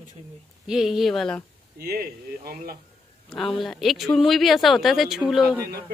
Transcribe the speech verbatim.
ये ये वाला ये आंवला आंवला एक छुई मुई भी ऐसा होता है, छू लो।